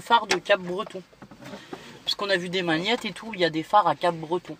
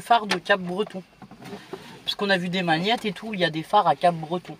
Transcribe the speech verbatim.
Phare de Cap Breton. Parce qu'on a vu des magnettes et tout, il y a des phares à Cap Breton.